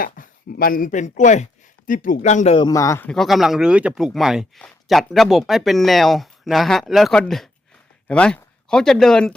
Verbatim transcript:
มันเป็นกล้วยที่ปลูกดั้งเดิมมาก็กำลังรื้อจะปลูกใหม่จัดระบบให้เป็นแนวนะฮะแล้วก็เห็นไหมเขาจะเดิน